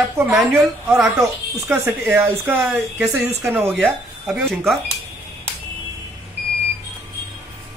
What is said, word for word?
आपको मैनुअल और ऑटो उसका सेट उसका कैसे यूज करना हो गया अभी का